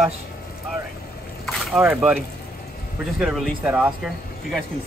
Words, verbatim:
Gosh. All right. All right, buddy. We're just gonna release that Oscar. You guys can